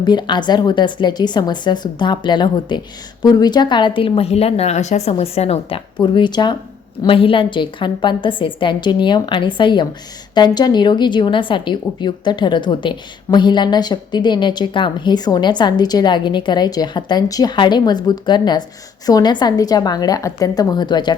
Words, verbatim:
गंभीर आजार होत असल्याची समस्यासुद्धा आपल्याला होते. पूर्वीच्या काळातील महिलांना अशा समस्या नव्हत्या. पूर्वीच्या महिलांचे खानपान तसेच त्यांचे नियम आणि संयम त्यांच्या निरोगी जीवनासाठी उपयुक्त ठरत होते. महिलांना शक्ती देण्याचे काम हे सोन्या चांदीचे दागिने करायचे. हातांची हाडे मजबूत करण्यास सोन्या चांदीच्या बांगड्या अत्यंत महत्त्वाच्या